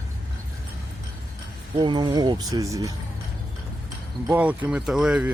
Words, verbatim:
в повному обсязі. Балки металеві